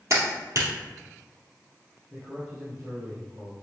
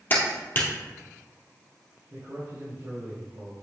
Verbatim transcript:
They corrected him thoroughly, he thought.